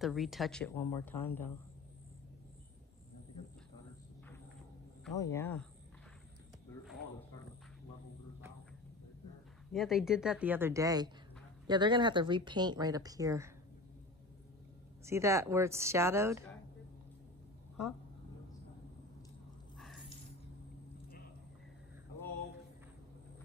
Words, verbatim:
To retouch it one more time though. Oh yeah. Yeah, they did that the other day. Yeah, they're gonna have to repaint right up here. See that where it's shadowed? Huh?